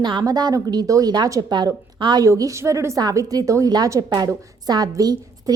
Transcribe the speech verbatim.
నామధారకునితో ఇలా చెప్పారు. ఆ యోగీశ్వరుడు సావిత్రితో ఇలా చెప్పాడు. సాధ్వి,